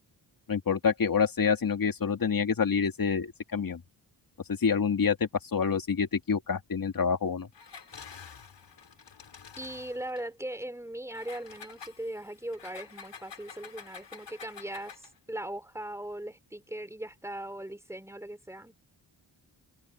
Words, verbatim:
No importa qué hora sea, sino que solo tenía que salir ese, ese camión. No sé si algún día te pasó algo así que te equivocaste en el trabajo o no. Y la verdad que en mi área, al menos, si te llegas a equivocar, es muy fácil solucionar. Es como que cambias la hoja o el sticker y ya está, o el diseño o lo que sea.